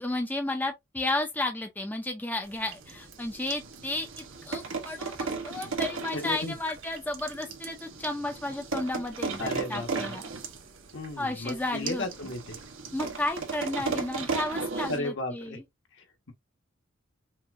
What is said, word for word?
म्हणजे मला प्यावंच लागलं ते. म्हणजे घ्या घ्या म्हणजे ते इतकं कडू होतं, तरी माझ्या आईने माझ्या जबरदस्तीने तो चम्मच माझ्या तोंडामध्ये एकदा अरे बापरे! टाकलेला. हं, अशी मग झाली पिले का होती. तुम्ही ते? मग काय करणार आहे ना, घ्यावंच अरे लागलं बापरे! ते.